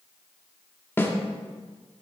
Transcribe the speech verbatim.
(no speech)